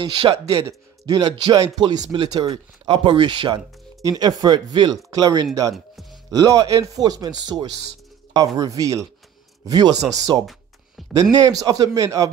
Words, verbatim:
shot dead during a joint police military operation in Effortville, Clarendon. Law enforcement source have revealed. Viewers and sub. The names of the men have